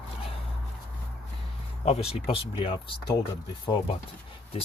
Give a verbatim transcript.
Obviously, possibly I've told them before, but